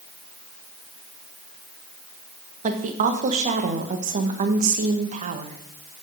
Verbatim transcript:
like the awful shadow of some unseen power.